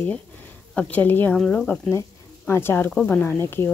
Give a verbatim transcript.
अब चलिए हम लोग अपने अचार को बनाने की ओर